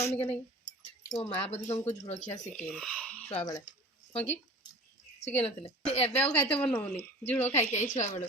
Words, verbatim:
खाऊनी के नहीं तो माँ बोधे तुमको झोल खिया शिखेन छुआ बेले हाँ कि शिखे ना एवं खाते बनाऊनी झोल खाई छुआ बेले